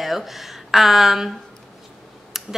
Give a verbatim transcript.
Um,